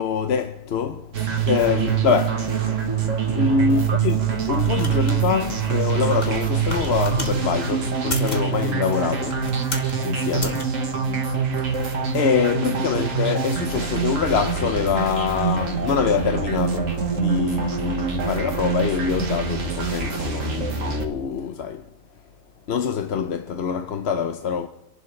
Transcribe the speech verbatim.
ho detto, eh, vabbè, mm, un po' di giorni fa eh, ho lavorato con questa nuova supervisor, non ci avevo mai lavorato insieme. E praticamente è successo che un ragazzo aveva, non aveva terminato di, di fare la prova e io gli ho dato tipo sei secondi, tu sai. Non so se te l'ho detta, te l'ho raccontata questa roba.